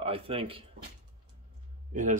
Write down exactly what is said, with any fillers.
I think it has